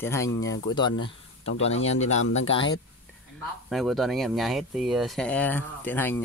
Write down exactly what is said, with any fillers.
tiến hành cuối tuần. Trong tuần anh em đi làm tăng ca hết, nay cuối tuần anh em ở nhà hết thì sẽ tiến hành